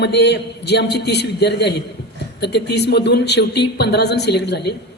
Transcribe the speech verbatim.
मध्ये जे आमचे तीस विद्यार्थी आहेत तर ते तीस मधून शेवटी पंधरा जण सिलेक्ट झाले.